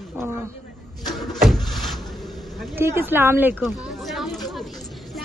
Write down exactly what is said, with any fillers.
ठीक है, अस्सलाम वालेकुम।